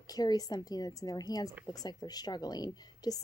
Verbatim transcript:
carry something that's in their hands, it looks like they're struggling. Just